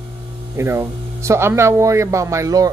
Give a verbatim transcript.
You know, so I'm not worried about my Lord.